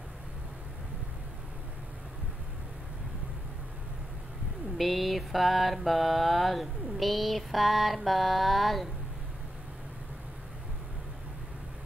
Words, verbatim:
B for ball. B for ball.